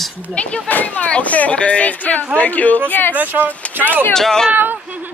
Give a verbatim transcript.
Thank you very much. Okay. Okay. Thank you. Thank you. Yes. Ciao. Ciao. Ciao.